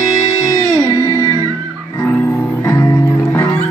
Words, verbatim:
(no speech)